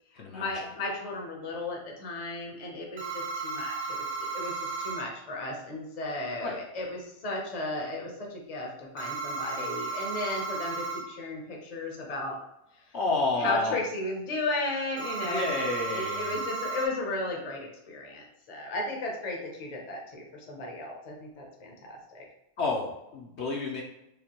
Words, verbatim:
Can My imagine. my children were little at the time, and it was just too much. It was it was just too much for us, and so Right. it was such a it was such a gift to find somebody, and then for them to keep sharing pictures about how Aw. Trixie was doing, you know, it it was Yay. just it was a really great experience, so I think that's great that you did that too for somebody else. I think that's fantastic. Oh, believe you me